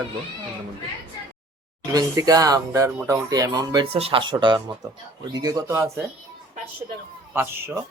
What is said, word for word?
রাখবো এর মধ্যে। ব্যাংক থেকে আমাদের মোটামুটি অ্যামাউন্ট বেড়েছে সাতশো টাকার মতো। ওইদিকে কত আছে? পাঁচশো টাকা। পাঁচশো